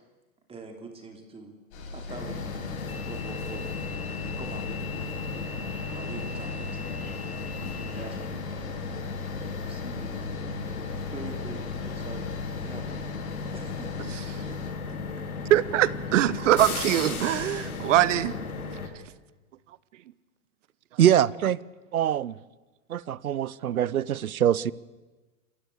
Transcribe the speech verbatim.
uh, good teams too. After we go for come and win the champions. Yeah. Fuck you, Wally. Yeah, thank um first and foremost, congratulations to Chelsea.